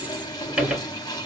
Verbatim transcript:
(no speech)